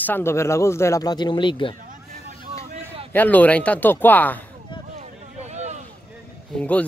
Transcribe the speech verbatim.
Passando per la gol della Platinum League. E allora intanto qua un gol